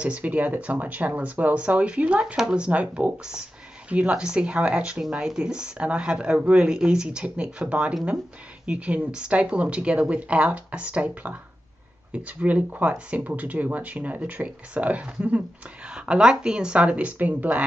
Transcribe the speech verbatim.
this video that's on my channel as well. So if you like traveller's notebooks, you'd like to see how I actually made this, and I have a really easy technique for binding them. You can staple them together without a stapler. It's really quite simple to do once you know the trick. So I like the inside of this being black.